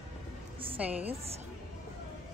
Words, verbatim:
seis,